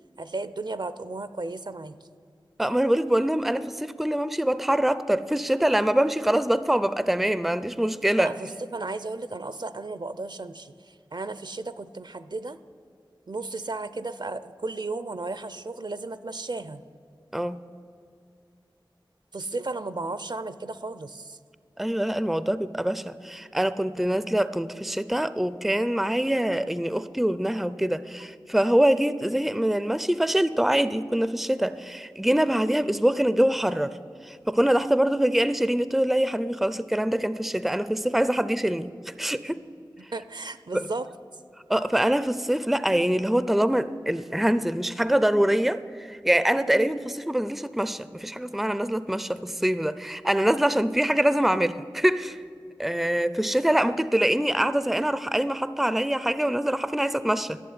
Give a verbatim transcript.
هتلاقي الدنيا بقت امورها كويسه معاكي. اه، ما انا بقولك، بقول لهم انا في الصيف كل ما امشي بتحر اكتر، في الشتاء لما بمشي خلاص بدفع وببقى تمام، ما عنديش لا مشكله. في الصيف انا عايزه اقول لك انا اصلا انا ما بقدرش امشي. يعني انا في الشتاء كنت محدده نص ساعه كده في كل يوم وانا رايحه الشغل لازم اتمشاها. اه. في الصيف انا ما بعرفش اعمل كده خالص. ايوه، لا الموضوع بيبقى بشع. انا كنت نازله، كنت في الشتاء وكان معايا يعني اختي وابنها وكده، فهو جيت زهق من المشي فشلته عادي، كنا في الشتاء. جينا بعديها باسبوع كان الجو حرر، فكنا تحت برضه، فجي قال لي شيليني، قلت له لا يا حبيبي خلاص، الكلام ده كان في الشتاء، انا في الصيف عايزه حد يشيلني. بالظبط. اه، فانا في الصيف لا، يعني اللي هو طالما ال- هنزل مش حاجه ضروريه. يعني انا تقريبا في الصيف ما بنزلش اتمشى، مفيش حاجه اسمها انا نازله اتمشى في الصيف ده، انا نازله عشان في حاجه لازم اعملها. آه، في الشتاء لا، ممكن تلاقيني قاعده زهقانه اروح قايمه حاطه عليا حاجه ونازله رايحه فين عايزه اتمشى.